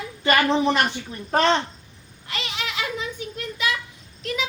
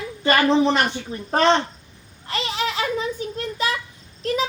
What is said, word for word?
Planon mo ng fifty. Ay, anon fifty? Kina